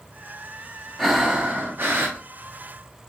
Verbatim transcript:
(no speech)